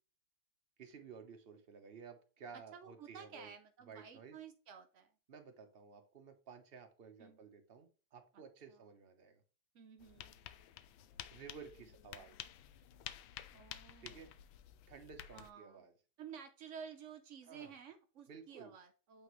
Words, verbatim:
किसी भी audio source पे लगाइए, अब क्या अच्छा वो होती होता है क्या वो है? मतलब व्हाइट व्हाइट नॉइज़? नॉइज़ क्या होता है? मैं बताता हूँ आपको, मैं पाँच छह आपको हुँ, एग्ज़ाम्पल देता हूँ, आपको अच्छे से अच्छा। समझ में आ जाएगा। हुँ, हुँ। रिवर की स आवाज़, ठीक है? ओह! थंडरस्टॉर्म की हाँ, आवाज़, तो नेचुरल जो चीज़ें हाँ, हैं उसकी बिल्कुल। आवाज़। ओह!